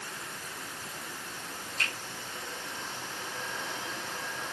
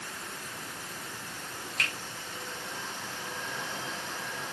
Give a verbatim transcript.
(no speech)